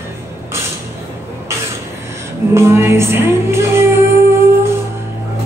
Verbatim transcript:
My sand